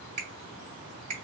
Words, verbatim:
(no speech)